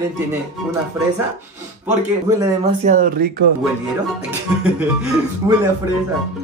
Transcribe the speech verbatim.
Tiene una fresa porque huele demasiado rico. ¿Huelieron? Huele a fresa.